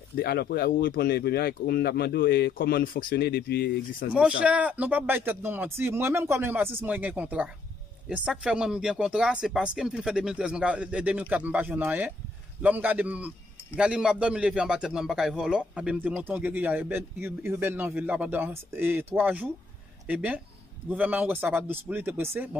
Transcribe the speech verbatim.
Alors, vous répondez, on a demandé comment nous fonctionner depuis l'existence. Mon cher, nous ne pouvons pas tête nous mentir. Moi-même, comme les artistes, moi, j'ai un contrat. Et ça que fait moi, j'ai un contrat, c'est parce que je fais deux mille treize, deux mille quatre, je ne suis pas rien. L'homme garde, Gali m'a dormi levé en bas tête, je ne suis pas voler. Je suis monté en guérilla urbaine dans la ville pendant trois jours. Eh bien, le gouvernement, ça va douze pour lui, pressé.